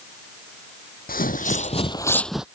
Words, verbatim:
(no speech)